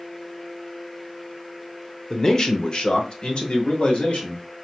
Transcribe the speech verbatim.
The nation was shocked into the realization